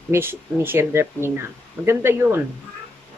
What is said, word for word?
Mich- Michelle Derpina. Maganda yun.